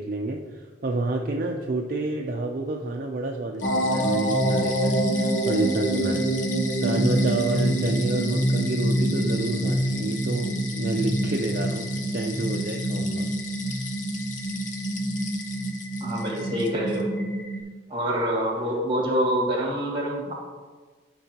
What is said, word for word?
देख लेंगे और वहाँ के ना छोटे ढाबों का खाना बड़ा स्वादिष्ट होता है, मैंने जितना देखा है और जितना सुना है। राजमा चावल, चने और मक्का की रोटी तो ज़रूर खानी है, ये तो मैं लिख के दे रहा हूँ, चाहे जो हो जाए खाऊंगा। हाँ भाई, सही कर रहे हो। और वो वो जो गरम गरम